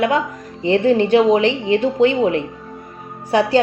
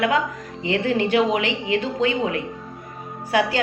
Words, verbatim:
அல்லவா? எது நிஜ ஓலை, எது பொய் ஓலை? சத்யா